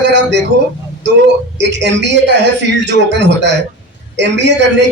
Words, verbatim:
अगर आप देखो तो एक एमबीए का है फील्ड जो ओपन होता है, एमबीए करने